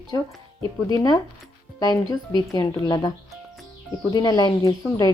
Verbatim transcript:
ഈ പുതിന lime juice ബീത്തി ഉണ്ടല്ലതാ ഈ പുതിന ലൈം ജ്യൂസും